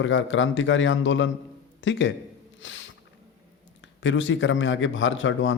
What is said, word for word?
प्रकार क्रांतिकारी आंदोलन, ठीक है। फिर उसी क्रम में आगे भारत छोड़ो